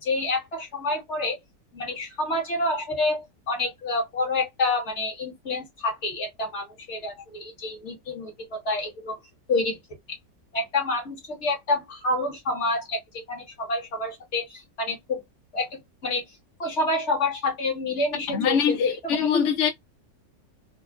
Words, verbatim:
যে একটা সময় পরে মানে সমাজেরও আসলে অনেক বড় একটা মানে ইনফ্লুয়েন্স থাকে একটা মানুষের আসলে এই যে নীতি নৈতিকতা এগুলো তৈরির ক্ষেত্রে। একটা মানুষ যদি একটা ভালো সমাজ যেখানে সবাই সবার সাথে মানে খুব একটা মানে সবাই সবার সাথে মিলেমিশে চলছে, তুমি বলতে চাই